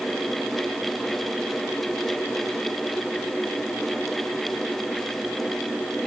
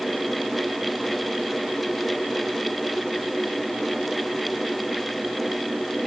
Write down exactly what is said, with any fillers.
(no speech)